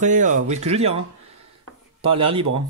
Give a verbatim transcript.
Après, euh, vous voyez ce que je veux dire, hein. Pas à l'air libre. Hein.